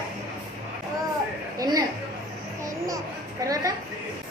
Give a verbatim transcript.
ఎన్ తర్వాత